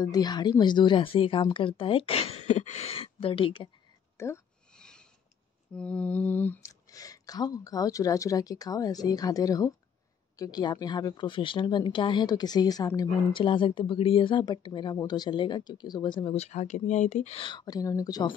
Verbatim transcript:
दिहाड़ी मजदूर ऐसे ही काम करता है तो ठीक है। तो खाओ खाओ चुरा चुरा के खाओ, ऐसे ही खाते रहो, क्योंकि आप यहाँ पे प्रोफेशनल बन के आए हैं तो किसी के सामने मुंह नहीं चला सकते बगड़ी जैसा। बट मेरा मुंह तो चलेगा क्योंकि सुबह से मैं कुछ खा के नहीं आई थी और इन्होंने कुछ ऑफर